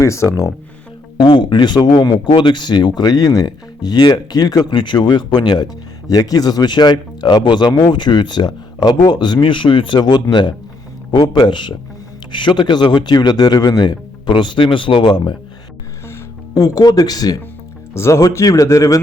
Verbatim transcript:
написано: у Лісовому кодексі України є кілька ключових понять, які зазвичай або замовчуються, або змішуються в одне. По-перше, що таке заготівля деревини? Простими словами. У кодексі заготівля деревини